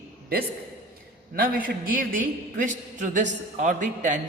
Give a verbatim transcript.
disc. Now we should give the twist to this or the tangent